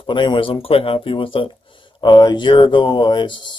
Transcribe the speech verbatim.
But anyways, I'm quite happy with it. Uh, a year ago, I